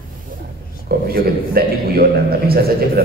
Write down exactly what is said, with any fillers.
Kok yo gak diguyonan, tapi bisa saja